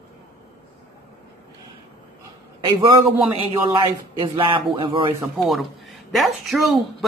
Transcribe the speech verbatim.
A Virgo woman in your life is liable and very supportive. That's true, but